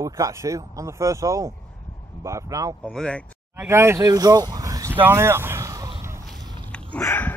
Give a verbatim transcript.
We'll catch you on the first hole. Bye for now. On the next. Right guys, here we go. It's down here.